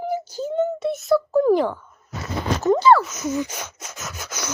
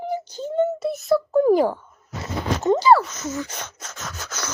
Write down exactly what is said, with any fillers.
기능도 있었군요. 공격!